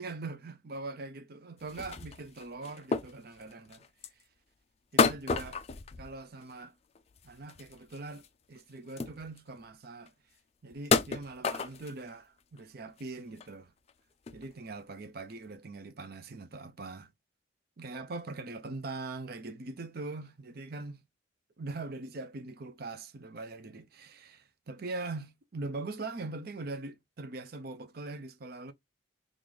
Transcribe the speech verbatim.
Ingat tuh bawa kayak gitu, atau enggak bikin telur gitu kadang-kadang kan. Kita juga kalau sama anak ya, kebetulan istri gue tuh kan suka masak, jadi dia malam-malam tuh udah udah siapin gitu, jadi tinggal pagi-pagi udah tinggal dipanasin atau apa, kayak apa perkedel kentang kayak gitu-gitu tuh, jadi kan udah udah disiapin di kulkas udah banyak. Jadi tapi ya udah bagus lah, yang penting udah di, terbiasa bawa bekal ya di sekolah lu.